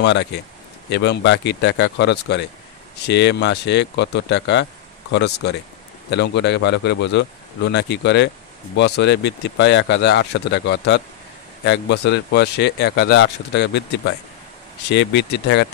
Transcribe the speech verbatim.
জমা রাখে এবং বাকি টাকা খরচ করে সে মাসে কত টাকা খরচ করে। তাহলে অঙ্কটাকে ভালো করে বোঝো। লুনা কি করে, বছরে বৃত্তি পায় এক হাজার আটশত টাকা, অর্থাৎ এক বছরের পর সে এক হাজার আটশত টাকা বৃত্তি পায়। সে বৃত্তির টাকা